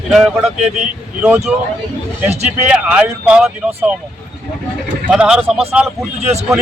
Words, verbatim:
ఇరవై ఒకటో తేదీ ఈరోజు ఎస్డిపిఐ ఆవిర్భావ దినోత్సవము. పదహారు సంవత్సరాలు పూర్తి చేసుకొని